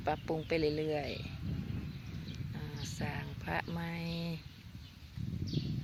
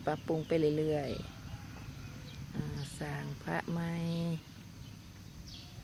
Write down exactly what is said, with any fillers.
ปรับปรุงไปเรื่อยๆสร้างพระใหม่